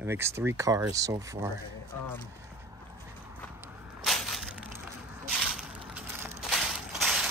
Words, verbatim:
It makes three cars so far. Okay, um,